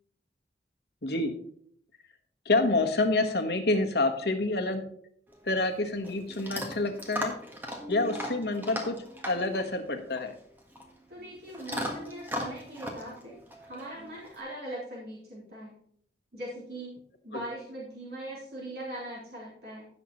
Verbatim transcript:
जी, क्या मौसम या समय के हिसाब से भी अलग तरह के संगीत सुनना अच्छा लगता है या उससे मन पर कुछ अलग असर पड़ता है? तो देखिए मौसम या समय के हिसाब से हमारा मन अलग-अलग संगीत चुनता है। जैसे कि बारिश में धीमा या सुरीला गाना अच्छा लगता है